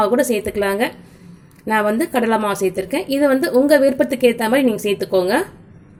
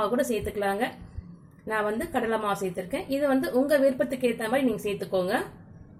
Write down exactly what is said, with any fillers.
கூட சேர்த்துக்கலாங்க. நான் வந்து கடலை மாவு சேர்த்துருக்கேன். இதை வந்து உங்கள் விருப்பத்துக்கு ஏற்ற மாதிரி நீங்கள் சேர்த்துக்கோங்க.